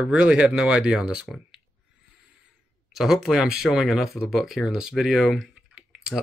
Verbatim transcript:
I really have no idea on this one. So hopefully I'm showing enough of the book here in this video. Uh,